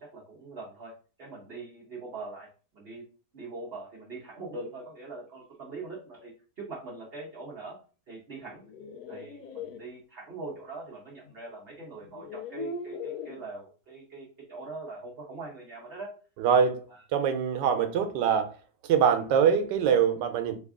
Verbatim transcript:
chắc là cũng gần thôi, cái mình đi đi vô bờ lại, mình đi đi vô bờ thì mình đi thẳng một đường thôi, có nghĩa là con tâm lý con nít mà thì trước mặt mình là cái chỗ mình ở thì đi thẳng, thì mình đi thẳng vô chỗ đó thì mình mới nhận ra là mấy cái người ngồi trong cái cái cái cái lều cái cái cái chỗ đó là không có không ai người nhà mình hết á. Rồi cho mình hỏi một chút là khi bạn tới cái lều bạn bạn nhìn